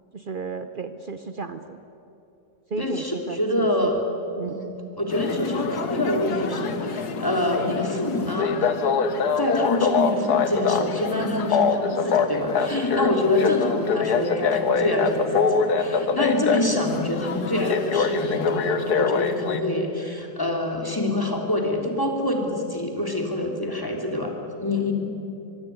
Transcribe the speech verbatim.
就是对，是是这样子，所以但这也是一个其实我觉情境。得，嗯。我觉得其实更重要的就是，呃，我们父母呢，在他们生活中其实是非常非常重视的，对吧？那我觉得这个可能是越来越来越普遍。那你这么想，我觉得对你来说是不是会呃心里会好过一点？就包括你自己，若是以后有自己的孩子，对吧？你你